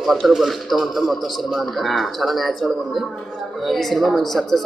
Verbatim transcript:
కొత్తలు కలుపుతూ ఉంటాం మొత్తం సినిమా అంతా చాలా న్యాచురల్గా ఉంది. ఈ సినిమా మంచి సక్సెస్